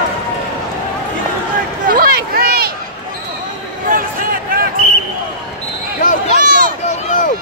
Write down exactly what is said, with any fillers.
One, great.